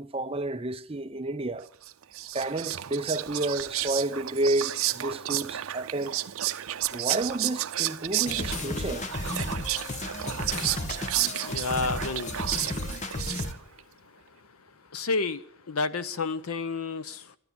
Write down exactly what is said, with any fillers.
Formal and risky in India. Talent disappears, soil degrades, disputes happen. Why would this improve in future? Yeah, I mean, see, that is something